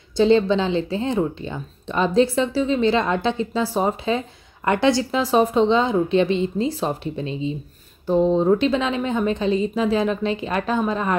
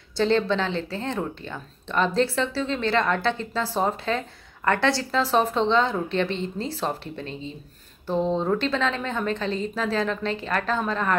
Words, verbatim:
चलिए अब बना लेते हैं रोटियां। तो आप देख सकते हो कि मेरा आटा कितना सॉफ्ट है। आटा जितना सॉफ्ट होगा रोटियां भी इतनी सॉफ्ट ही बनेगी। तो रोटी बनाने में हमें खाली इतना ध्यान रखना है कि आटा हमारा हार्ड